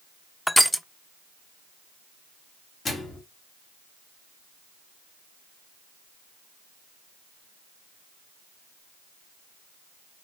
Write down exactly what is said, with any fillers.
(no speech)